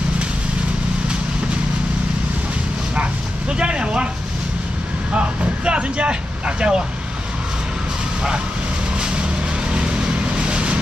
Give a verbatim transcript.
啊，存起来两碗，好，这样存起来，啊，加油啊，好来。